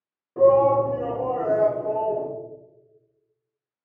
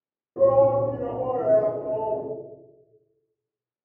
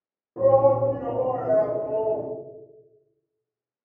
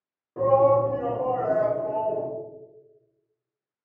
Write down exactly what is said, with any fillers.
Brought me a hard asshole.